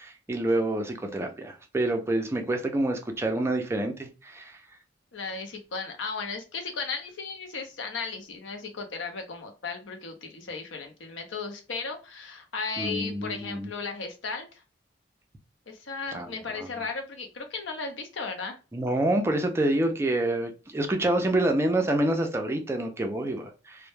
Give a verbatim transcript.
y luego psicoterapia, pero pues me cuesta como escuchar una diferente. La de psicoanálisis. Ah, bueno, es que psicoanálisis es análisis, no es psicoterapia como tal, porque utiliza diferentes métodos, pero hay, por Mm, ejemplo, la Gestalt. Esa ah, me parece raro porque creo que no la has visto, ¿verdad? no, por eso te digo que he escuchado siempre las mismas, al menos hasta ahorita en lo que voy, va.